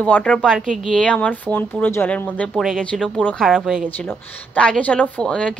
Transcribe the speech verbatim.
Water পার্কে গিয়ে আমার ফোন পুরো জলের মধ্যে পড়ে গেছিলো, পুরো খারাপ হয়ে গেছিলো। তো আগে চলো